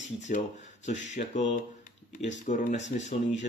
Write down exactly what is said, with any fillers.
tisíc, jo, což jako je skoro nesmyslný, že